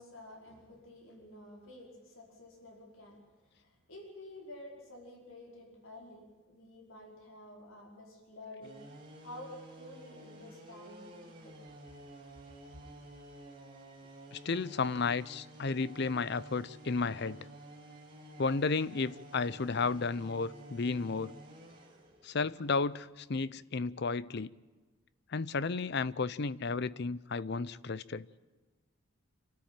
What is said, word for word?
uh, empathy in uh, ways success never can. If we were celebrated early, we might have uh, best learned how to truly understand people. Still, some nights I replay my efforts in my head, wondering if I should have done more, been more. Self doubt sneaks in quietly, and suddenly I am questioning everything I once trusted.